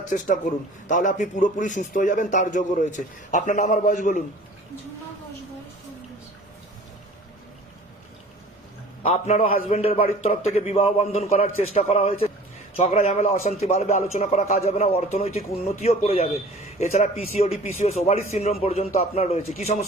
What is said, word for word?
চেষ্টা করুন, তাহলে আপনি পুরোপুরি সুস্থ হয়ে যাবেন, তার যোগ্য রয়েছে। আপনার নাম আর বয়স বলুন। আপনারও হাজবেন্ডের বাড়ির তরফ থেকে বিবাহ বন্ধন করার চেষ্টা করা হয়েছে। ঝগড়া ঝামেলা অশান্তি বাড়বে, আলোচনা করা কাজ হবে না, অর্থনৈতিক উন্নতিও করে যাবে। এছাড়া পিসিওডি, পিসিওএস, ওভারি সিনড্রোম পর্যন্ত আপনার রয়েছে। কি সমস্যা?